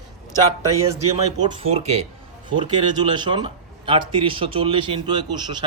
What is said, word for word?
চারটা HDMI port four K four কে resolution আটত্রিশশো চল্লিশ ইন্টু একুশশো